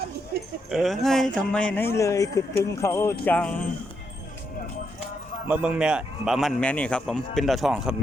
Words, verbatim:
เออให้ทำไมไหนเลยคิดถึงเขาจังมาเบิ่งแม่บามันแม่นี่ครับผมเป็นตาทองครับ